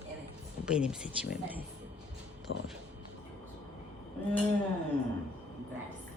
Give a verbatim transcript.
Evet. Bu benim seçimimdi. Evet. Doğru. Hmm.